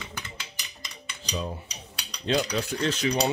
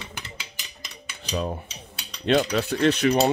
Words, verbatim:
So, yep, that's the issue on